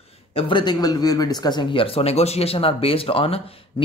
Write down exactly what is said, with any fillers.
Everything will we will be discussing here. So negotiation are based on